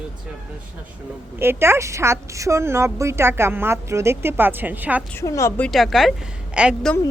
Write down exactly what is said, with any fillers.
এটা সাতশো নব্বই টাকা মাত্র, দেখতে পাচ্ছেন সাতশো নব্বই টাকার একদম